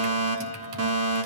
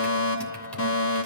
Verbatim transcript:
(no speech)